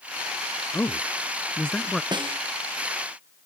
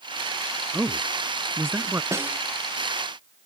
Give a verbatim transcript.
Oh, was that what...